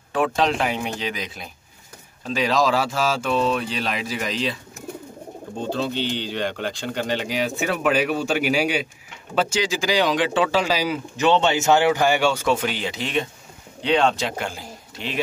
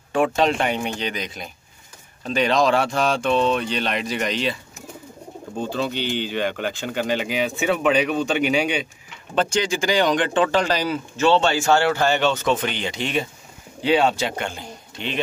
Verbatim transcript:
Total time में ये देख लें, अंधेरा हो रहा था तो ये लाइट जगाई है, कबूतरों की जो है कलेक्शन करने लगे हैं। सिर्फ बड़े कबूतर गिनेंगे, बच्चे जितने होंगे टोटल टाइम जो भाई सारे उठाएगा उसको फ्री है, ठीक है। ये आप चेक कर लें, ठीक है।